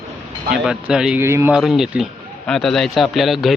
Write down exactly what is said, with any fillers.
हे बा जाळी गिळी मारून घेतली. आता जायचं आपल्याला घरी.